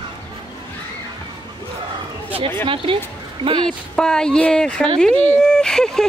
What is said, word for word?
Смотри. И поехали!